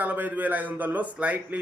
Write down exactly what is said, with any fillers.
నలభై ఐదు వేల ఐదు వందల్లో స్లైట్లీ